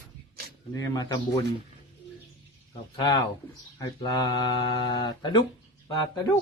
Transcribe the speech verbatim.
วันนี้มาทำบุญกับข้าวให้ปลาตะดุกปลาตะดุก